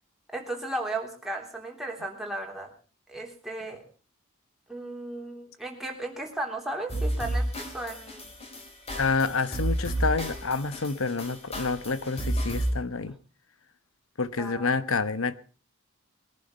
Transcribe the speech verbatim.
Entonces la voy a buscar. Suena interesante, la verdad. Este, mm, ¿en qué, en qué está? ¿No sabes si está en Netflix o en... Ah, hace mucho estaba en Amazon, pero no me, acu- no recuerdo si sigue estando ahí. Porque es de una Ah, cadena.